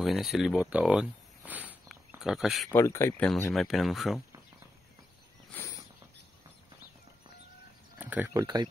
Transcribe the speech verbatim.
Vou ver se ele bota a ordem. A caixa pode cair pena, não tem mais pena no chão. A caixa pode cair